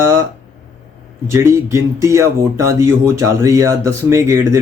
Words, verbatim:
ਜਿਹੜੀ ਗਿਣਤੀ ਆ ਵੋਟਾਂ ਦੀ ਉਹ ਚੱਲ ਰਹੀ ਆ ਦਸਵੇਂ ਗੇੜ ਦੇ